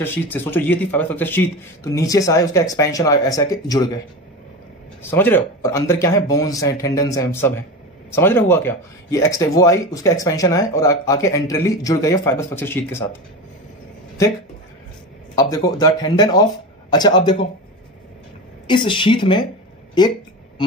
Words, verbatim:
Sheet से, सोचो ये थी फाइबर स्ट्रक्चर शीट, तो नीचे से आए उसका एक्सपेंशन ऐसा के जुड़ गए, समझ रहे हो। और अंदर क्या है, बोन्स हैं, टेंडन्स हैं, सब है, समझ रहे हुआ क्या। ये एक्सटे वो आई, उसका एक्सपेंशन आया और आ, आके एंट्रली जुड़ गई है फाइबर स्ट्रक्चर शीट के साथ, ठीक। अब देखो द टेंडन ऑफ, अच्छा अब देखो इस शीट में एक